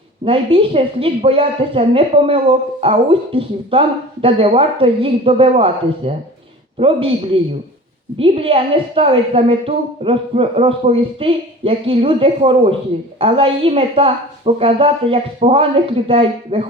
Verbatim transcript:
Найбільше слід боятися не помилок, а успіхів там, де не варто їх добиватися. Про Біблію. Біблія не ставить за мету розповісти, які люди хороші, але її мета – показати, як з поганих людей виходить